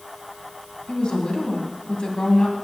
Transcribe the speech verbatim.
He was a widower with a grown-up